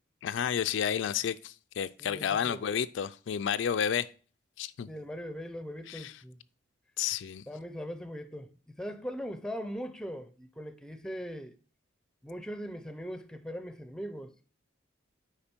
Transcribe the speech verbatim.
Ajá, Yoshi Island, sí, que Sí, ese cargaban los juego. huevitos. Mi Mario bebé. Sí, el Mario Bebé y los huevitos. Sí. Estaba muy suave ese jueguito. ¿Y sabes cuál me gustaba mucho? Y con el que hice muchos de mis amigos que fueran mis enemigos.